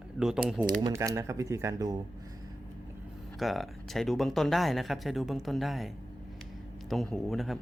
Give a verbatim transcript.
ดูตรงหูเหมือนกันนะครับวิธีการดูก็ใช้ดูเบื้องต้นได้นะครับใช้ดูเบื้องต้นได้ตรงหูนะครับ